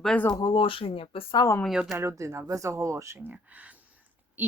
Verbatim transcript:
без оголошення. Писала мені одна людина, без оголошення.